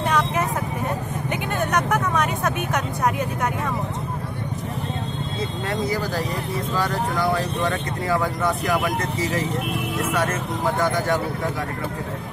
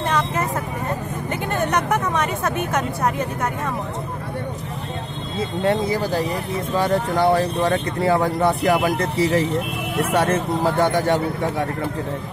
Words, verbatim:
में आप कह सकते हैं, लेकिन लगभग हमारे सभी कर्मचारी अधिकारी यहाँ मौजूद हैं। मैम ये बताइए कि इस बार चुनाव आयोग द्वारा कितनी राशि आवंटित की गई है इस सारे मतदाता जागरूकता कार्यक्रम के तहत?